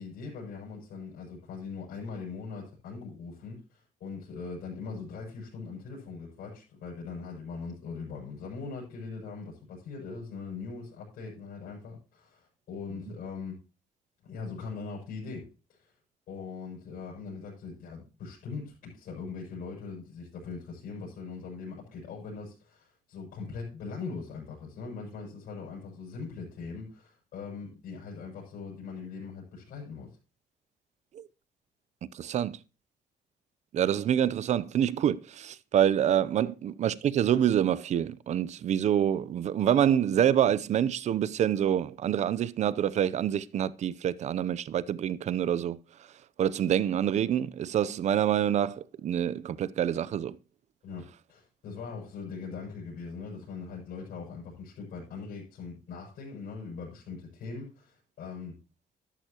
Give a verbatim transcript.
Idee, weil wir haben uns dann also quasi nur einmal im Monat angerufen und, äh, dann immer so drei, vier Stunden am Telefon gequatscht, weil wir dann halt über uns äh, über unseren Monat geredet haben, was so passiert ist, ne, News, Updaten halt einfach. Und, ähm, ja, so kam dann auch die Idee. Und, äh, haben dann gesagt so: „Ja, bestimmt gibt's da irgendwelche Leute, die sich dafür interessieren, was so in unserem Leben abgeht“, auch wenn das so komplett belanglos einfach ist, ne? Manchmal ist es halt auch einfach so simple Themen, ähm, die halt einfach so die man im Leben halt bestreiten muss. Interessant. Ja, das ist mega interessant. Finde ich cool, weil, äh, man man spricht ja sowieso immer viel und wieso w und wenn man selber als Mensch so ein bisschen so andere Ansichten hat oder vielleicht Ansichten hat, die vielleicht anderen Menschen weiterbringen können oder so oder zum Denken anregen, ist das meiner Meinung nach eine komplett geile Sache so. Ja. Das war auch so der Gedanke gewesen, ne, dass man halt Leute auch einfach ein Stück weit anregt zum Nachdenken, ne, über bestimmte Themen. Ähm